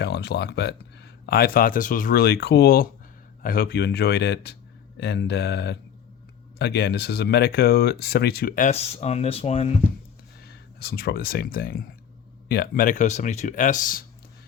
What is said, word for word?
challenge lock. But I thought this was really cool. I hope you enjoyed it. And uh, again, this is a Medeco seventy-two S on this one. This one's probably the same thing. Yeah, Medeco seventy-two S.